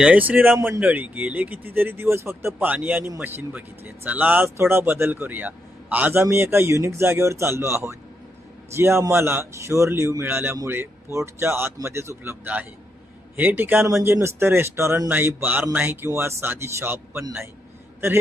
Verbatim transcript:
जय श्रीराम मंडळी. गेले कितीतरी दिवस फक्त पाणी आणि मशीन बघितले. चला आज थोडा बदल करूया. आज आम्ही एका युनिक जागेवर चाललो आहोत, जी आम्हाला शोर लिव्ह मिळाल्यामुळे पोर्टच्या आतमध्येच उपलब्ध आहे. हे ठिकाण म्हणजे नुसतं रेस्टॉरंट नाही, बार नाही किंवा साधी शॉप पण नाही,